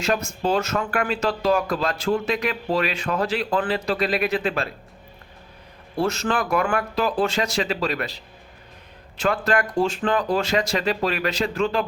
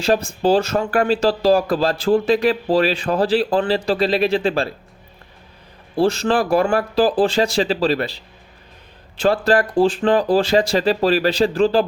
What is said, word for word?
এসব স্পোর সংক্রামিত ত্বক বা চুল থেকে পড়ে সহজেই অন্যের ত্বকে লেগে যেতে পারে। উষ্ণ, ঘর্মাক্ত ও স্যাঁতসেঁতে পরিবেশ। ছত্রাক উষ্ণ ও স্যাঁতসেঁতে পরিবেশে দ্রুত